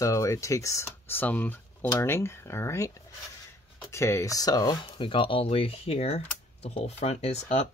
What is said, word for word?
So it takes some learning. All right. Okay, so we got all the way here. The whole front is up.